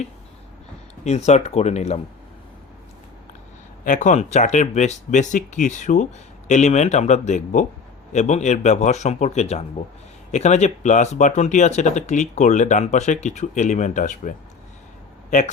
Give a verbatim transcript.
Insert করে নিলাম। এখন চার্টের বেসিক কিছু এলিমেন্ট আমরা দেখব এবং এর ব্যবহার সম্পর্কে জানব। এখানে যে প্লাস বাটনটি আছে এটাতে ক্লিক করলে ডান পাশে কিছু এলিমেন্ট আসবে। এক্স